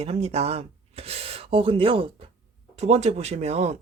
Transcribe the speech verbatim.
합니다. 어 근데요, 두 번째 보시면